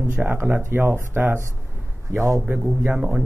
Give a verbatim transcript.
چه عقلت یافته است، یا بگویم آن